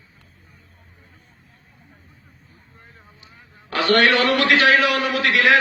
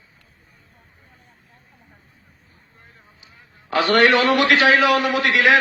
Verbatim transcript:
আজরাইল অনুমতি চাইল, অনুমতি দিলেন।